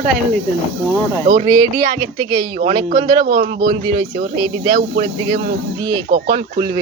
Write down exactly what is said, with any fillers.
Time নিতে না, ও ready আগের থেকেই অনেকক্ষণ ধরে বন্দি রয়েছে, ও রেডি দেয় উপরের দিকে মুখ দিয়ে, কখন খুলবে।